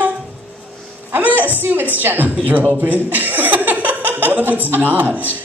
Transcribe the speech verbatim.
I'm gonna assume it's Jenna. You're hoping? What if it's not?